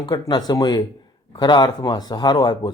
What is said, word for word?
સંકટના સમયે ખરા અર્થમાં સહારો આપ્યો.